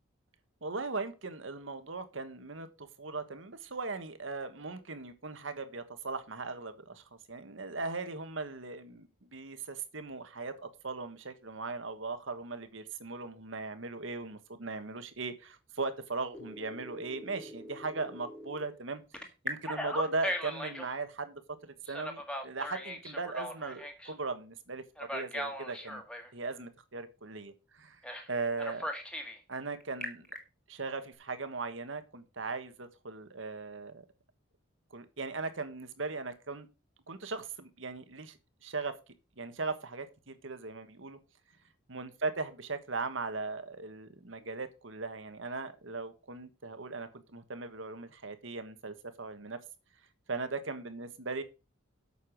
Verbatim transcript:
والله هو يمكن الموضوع كان من الطفولة تمام، بس هو يعني آآ ممكن يكون حاجة بيتصالح معاها أغلب الأشخاص، يعني إن الأهالي هم اللي بيسستموا حياة أطفالهم بشكل معيّن أو بآخر، هم اللي بيرسموا لهم هم يعملوا إيه والمفروض ما يعملوش إيه، وفي وقت فراغهم بيعملوا إيه، ماشي دي حاجة مقبولة تمام، يمكن الموضوع ده Hey, كمّل Lincoln, معايا لحد فترة son of ثانوي، about لحد thirty-eight يمكن بقى silver dollar الأزمة pancakes, الكبرى بالنسبة لي في and about قضية a زي gallon كده of syrup, كانت baby, هي أزمة اختيار الكلية. and, and a آآ fresh T V. أنا كان شغفي في حاجة معيّنة، كنت عايز أدخل آآ كل يعني أنا كان بالنسبة لي أنا كنت كنت شخص يعني ليه ش شغف ك يعني شغف في حاجات كتير كده زي ما بيقولوا، منفتح بشكل عام على المجالات كلّها، يعني أنا لو كنت هاقول أنا كنت مهتم بالعلوم الحياتية من فلسفة وعلم نفس، فأنا ده كان بالنسبة لي